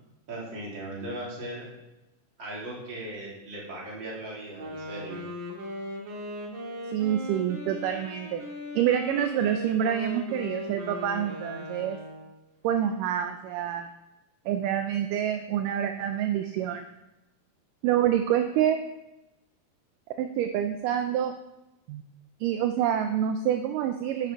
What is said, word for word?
definitivamente va a ser algo que les va a cambiar la vida, en serio. Sí, sí, totalmente. Y mira que nosotros siempre habíamos querido ser papás, entonces, pues ajá, o sea, es realmente una gran bendición. Lo único es que estoy pensando, y o sea, no sé cómo decirle,